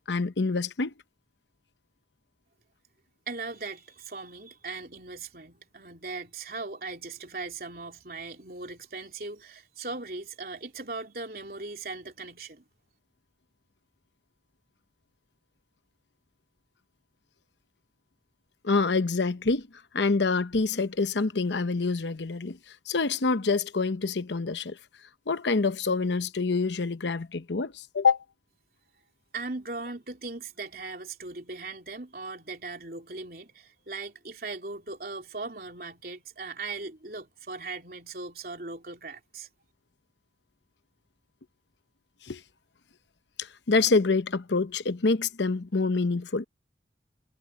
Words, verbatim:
and investment? I love that farming and investment. Uh, that's how I justify some of my more expensive sovereigns. Uh, it's about the memories and the connection. Uh, exactly. And the tea set is something I will use regularly. So it's not just going to sit on the shelf. What kind of souvenirs do you usually gravitate towards? I'm drawn to things that have a story behind them or that are locally made. Like if I go to a farmer markets, uh, I'll look for handmade soaps or local crafts. That's a great approach. It makes them more meaningful.